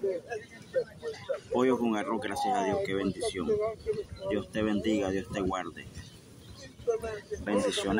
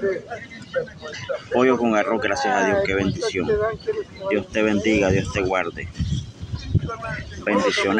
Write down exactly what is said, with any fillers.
Pollo con arroz, gracias a Dios, qué bendición. Dios te bendiga, Dios te guarde. Bendiciones.